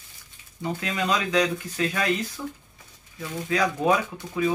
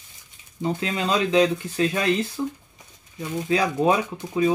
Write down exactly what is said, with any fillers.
Não tenho a menor ideia do que seja isso. Já vou ver agora, que eu tô curioso.